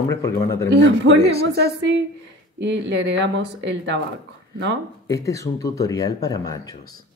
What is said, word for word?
nombres porque van a terminar. Lo ponemos así y le agregamos el tabaco, ¿no? Este es un tutorial para machos.